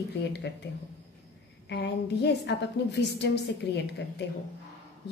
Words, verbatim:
Create करते हो, and yes आप अपनी विजडम से क्रिएट करते हो।